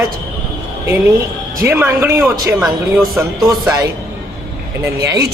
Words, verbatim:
એની જે માંગણીઓ છે માંગણીઓ સંતોષાય એને ન્યાયી